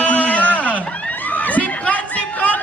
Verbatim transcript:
สิบคนสิบคน